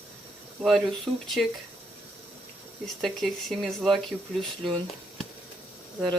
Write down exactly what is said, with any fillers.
Варю супчик із таких сімізлаків плюс льон. Зараз